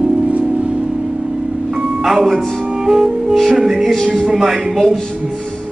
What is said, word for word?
I would trim the issues from my emotions.